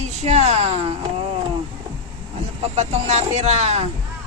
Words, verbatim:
Siya. Oh. Ano pa ba tong natira?